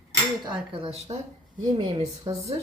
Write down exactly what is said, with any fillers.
Evet arkadaşlar, yemeğimiz hazır.